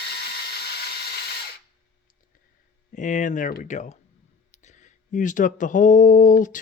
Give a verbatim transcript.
And there we go. Used up the whole